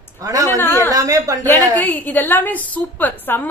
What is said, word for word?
ஆனா வந்து எல்லாமே பண்ற எனக்கு இதெல்லாமே சூப்பர் செம்ம